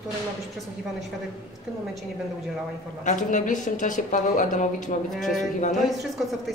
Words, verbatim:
którym ma być przesłuchiwany świadek, w tym momencie nie będę udzielała informacji. A czy w najbliższym czasie Paweł Adamowicz ma być przesłuchiwany? To jest wszystko, co w tej